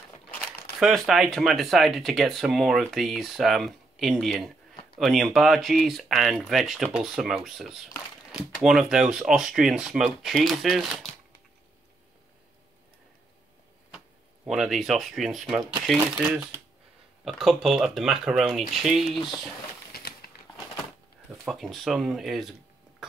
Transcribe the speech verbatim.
First item, I decided to get some more of these um, Indian onion bhajis and vegetable samosas. One of those Austrian smoked cheeses. One of these Austrian smoked cheeses. A couple of the macaroni cheese. The fucking sun is